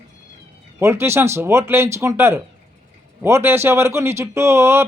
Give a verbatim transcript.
Politicians ఓట్లు వేయించుకుంటారు. Vote వేసే వరకు నీ చుట్టూ